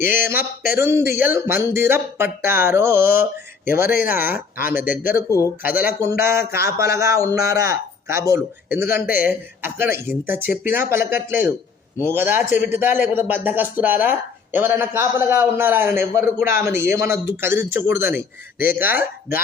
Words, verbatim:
ఏమ పెరుందియల్ మందిరపట్టారో, ఎవరైనా ఆమె దగ్గరకు కదలకుండా కాపలగా ఉన్నారా కాబోలు. ఎందుకంటే అక్కడ ఎంత చెప్పినా పలకట్లేదు, మూగదా చెవిటిదా లేకపోతే బద్ధకస్తురాలా, ఎవరైనా కాపలగా ఉన్నారా, ఆయన ఎవరు కూడా ఆమెను ఏమనొద్దు కదిలించకూడదని, లేక